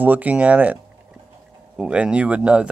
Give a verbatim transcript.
looking at it, and you would know that.